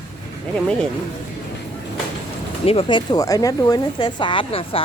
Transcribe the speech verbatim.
ยังไม่เห็นนี่ประเภทถั่วไอ้นี่ดูไอ้นี่เซซาร์ดนะ